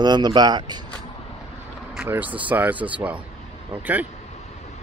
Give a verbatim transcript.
And then the back, there's the size as well. Okay.